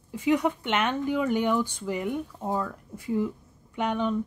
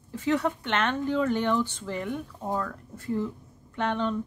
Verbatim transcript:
If you have planned your layouts well, or if you plan on